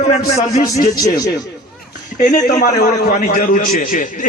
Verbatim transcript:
Government service જે છે એને તમારે ઓળખવાની જરૂર છે।